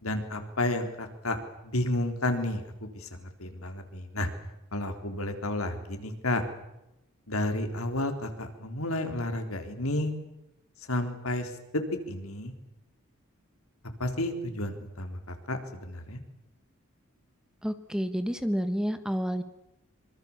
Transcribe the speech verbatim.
dan apa yang Kakak bingungkan nih, aku bisa ngertiin banget nih. Nah, kalau aku boleh tahu lagi nih Kak, dari awal Kakak memulai olahraga ini sampai detik ini, apa sih tujuan utama Kakak sebenarnya? Oke, jadi sebenarnya awalnya